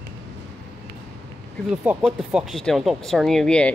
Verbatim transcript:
Give her the fuck. What the fuck she's doing? Don't concern you, yeah.